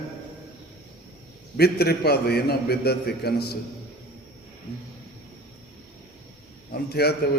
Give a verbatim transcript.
ಬಿತ್ತರಿಪ್ಪ ಅದು ಏನೋ ಬಿದ್ದತಿ ಕನಸು ಅಂತ ಹೇಳ್ತೇವೆ.